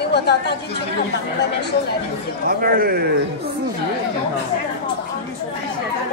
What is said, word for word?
给我到大金去看吧，外面收来的。大概四十以上。